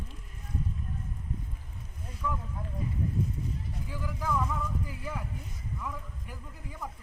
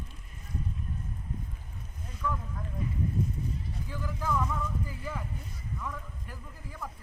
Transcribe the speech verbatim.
video করে দাও আমার যে ইয়ে আছে আমার ফেসবুকে দিয়ে পাচ্ছে